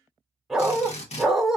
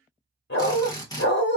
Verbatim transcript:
(no speech)